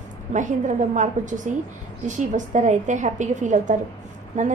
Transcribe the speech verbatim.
మహేంద్రలో మార్పును చూసి రిషి వసుధర అయితే హ్యాపీగా ఫీల్ అవుతారు. నన్ను